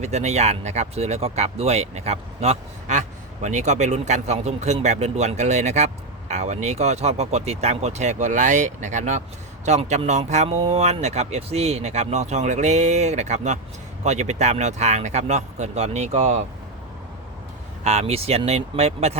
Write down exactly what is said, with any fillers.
วิจารณญาณนะครับซื้อแล้วก็กลับด้วยนะครับเนาะอ่ะวันนี้ก็ไปลุ้นกันสองทุ่มครึ่งแบบด่วนๆกันเลยนะครับอ่าวันนี้ก็ชอบก็กดติดตามกดแชร์กดไลค์นะครับเนาะช่องจำนองพาม้วนนะครับ เอฟ ซี นะครับน้องช่องเล็กๆนะครับเนาะก็จะไปตามแนวทางนะครับเนาะเกิดตอนนี้ก็อ่ามีเซียนในไม่ไม่